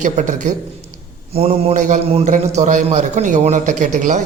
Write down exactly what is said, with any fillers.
வைக்கப்பட்டிருக்கு. மூணு மூணே கால் மூன்றுன்னு தோராயமாக இருக்கும். நீங்கள் ஓனர்கிட்ட கேட்டுக்கலாம்.